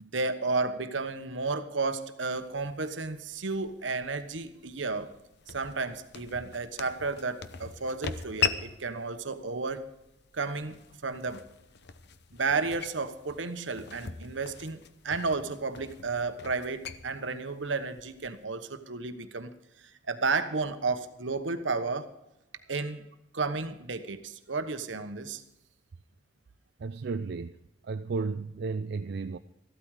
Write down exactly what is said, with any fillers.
They are becoming more cost uh, comprehensive energy year. Sometimes even a chapter that uh, fossil fuel it can also overcoming from the barriers of potential and investing and also public uh, private and renewable energy can also truly become a backbone of global power in coming decades. What do you say on this? Absolutely. I couldn't agree more.